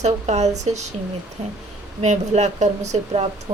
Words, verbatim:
सब काल से सीमित हैं। मैं भला कर्म से प्राप्त